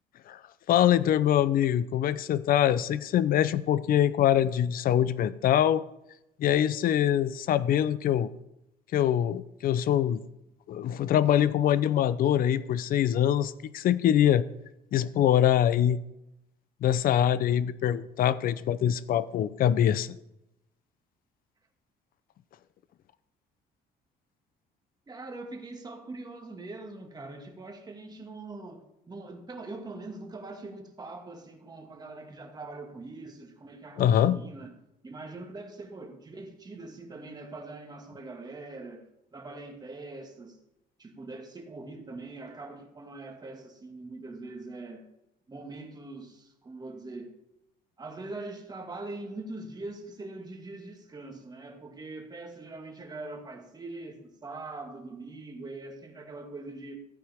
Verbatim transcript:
Fala, Heitor, meu amigo, como é que você tá? Eu sei que você mexe um pouquinho aí com a área de, de saúde mental, e aí você, sabendo que eu, que eu, que eu sou, eu fui- trabalhei como animador aí por seis anos, o que que você queria explorar aí dessa área aí, me perguntar pra gente bater esse papo cabeça? Cara, eu fiquei só curioso mesmo, cara. Tipo, eu acho que a gente não, não pelo, eu pelo menos nunca bati muito papo assim com, com a galera que já trabalhou com isso, de como é que é a Aham. rotina. Imagino que deve ser, pô, divertido assim também, né? Fazer a animação da galera, trabalhar em festas. Tipo, deve ser corrido também. Acaba que quando é festa assim, muitas vezes é momentos, como vou dizer, às vezes a gente trabalha em muitos dias que seriam de dias de descanso, né? Porque festa geralmente a galera faz sexta, sábado, domingo, e é sempre aquela coisa de